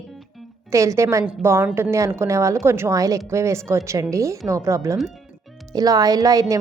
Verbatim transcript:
తేలితే మం బాగుంటుంది అనుకునే వాళ్ళు కొంచెం ఆయిల్ ఎక్కువే వేసుకోవచ్చండి, నో ప్రాబ్లం. ఇలా ఆయిల్లో ఐదు